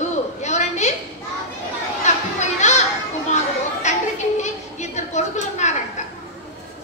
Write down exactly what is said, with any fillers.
ఎవరండి? తప్పిపోయిన కుమారుడు. తండ్రికి ఇద్దరు కొడుకులు ఉన్నారంట.